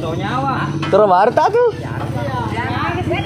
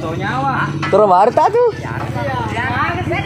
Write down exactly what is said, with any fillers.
Terus Marta tuh.